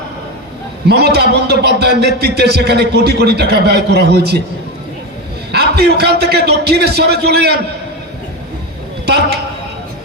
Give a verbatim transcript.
মমতা বন্দ্যোপাধ্যায়ের নেতৃত্বে সেখানে কোটি কোটি টাকা ব্যয় করা হয়েছে। আপনি ওখান থেকে দক্ষিণেশ্বরে চলে যান, তার